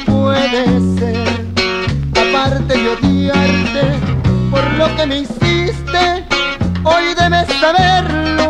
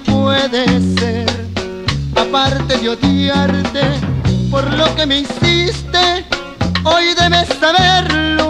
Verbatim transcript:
puede ser, aparte de odiarte por lo que me hiciste, hoy debes saberlo.